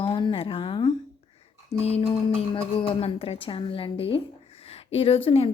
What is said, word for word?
బాగున్నారా? నేను మీ మగువ మంత్ర ఛానల్ అండి. ఈరోజు నేను